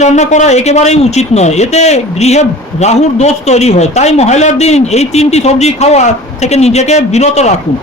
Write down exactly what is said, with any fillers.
রান্না করা একেবারেই উচিত নয়, এতে গৃহে রাহুর দোষ তৈরি হয়। তাই মহালয়ার দিন এই তিনটি সবজি খাওয়া থেকে নিজেকে বিরত রাখুন।